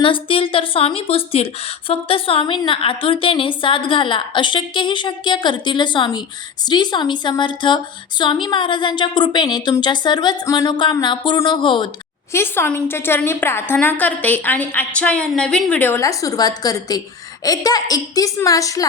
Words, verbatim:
नसतील तर स्वामी पुजतील. फक्त स्वामींना आतुरतेने साथ घाला, अशक्यही शक्य करतील स्वामी. श्री स्वामी समर्थ. स्वामी महाराजांच्या कृपेने तुमच्या सर्वच मनोकामना पूर्ण होत ही स्वामींच्या चरणी प्रार्थना करते आणि आजच्या या नवीन व्हिडिओला सुरुवात करते. येत्या एकतीस मार्चला